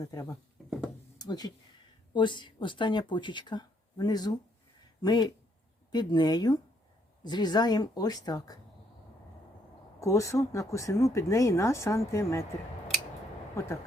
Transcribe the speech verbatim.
Не треба. Значить, ось остання почечка внизу. Ми під нею зрізаємо ось так. Косо на косину під неї на сантиметр. Отак.